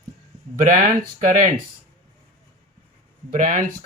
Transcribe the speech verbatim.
branch currents branch